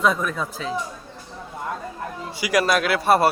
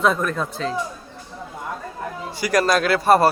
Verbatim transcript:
মজা করে খাচ্ছে শিকার না করে ফাফা